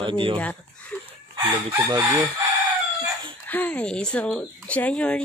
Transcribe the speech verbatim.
Baguio. Labit sa Baguio. Hi, so January